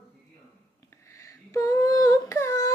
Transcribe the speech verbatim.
പൂക്ക